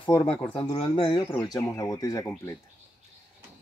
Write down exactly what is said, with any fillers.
forma cortándolo al medio aprovechamos la botella completa.